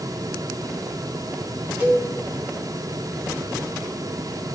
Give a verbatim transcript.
(no speech)